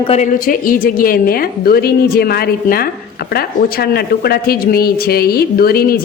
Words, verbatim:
કરેલું છે એ જગ્યાએ મેં દોરીની જેમ આ રીતના આપણા ઓછાણના ટુકડાથી જ મેં છે એ દોરીની